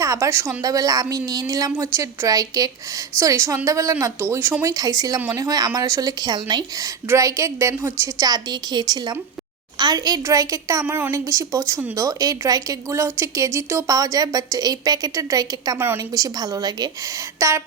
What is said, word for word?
আবার সন্ধ্যাবেলা আমি নিয়ে নিলাম হচ্ছে ড্রাই কেক, সরি সন্ধ্যাবেলা না তো ওই সময় খাইছিলাম মনে হয়, আমার আসলে খেয়াল নাই। ড্রাই কেক দেন হচ্ছে চা দিয়ে খেয়েছিলাম। আর এই ড্রাই কেকটা আমার অনেক বেশি পছন্দ। এই ড্রাই কেকগুলো হচ্ছে কেজিতেও পাওয়া যায়, বাট এই প্যাকেটের ড্রাই কেকটা আমার অনেক বেশি ভালো লাগে। তার